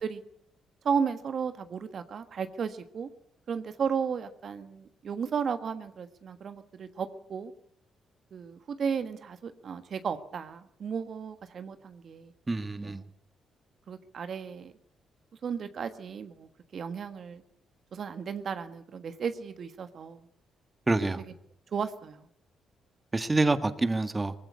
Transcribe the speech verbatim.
것들이 처음에 서로 다 모르다가 밝혀지고 그런데 서로 약간 용서라고 하면 그렇지만 그런 것들을 덮고 그 후대에는 자소 어 죄가 없다. 부모가 잘못한 게 뭐 음음음. 그렇게 아래 후손들까지 뭐 그렇게 영향을 줘서는 안 된다라는 그런 메시지도 있어서 그러게요. 되게 좋았어요. 그 시대가 바뀌면서